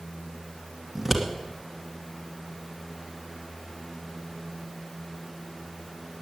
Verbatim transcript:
(no speech)